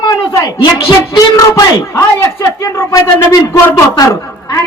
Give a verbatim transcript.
माणूस आहे. एकशे तीन रुपये हा एकशे तीन रुपयाचा नवीन कोट धोतर